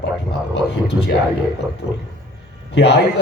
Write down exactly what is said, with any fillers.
पाठीमागं होती तुझी आई आहे. हे आई